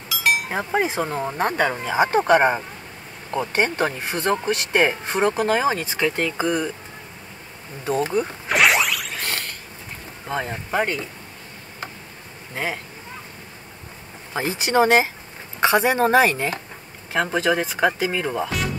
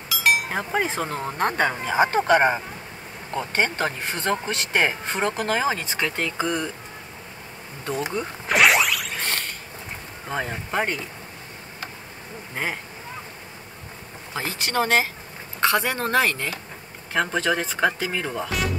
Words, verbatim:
やっぱりそのなんだろうね、後からこうテントに付属して付録のようにつけていく道具はやっぱりね、まあ、一度ね風のないねキャンプ場で使ってみるわ。